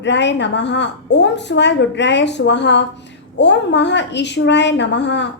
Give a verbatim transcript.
रुद्राय नमः। ओम स्व रुद्राय स्वाहा। ओम महा ईश्वराय नमः।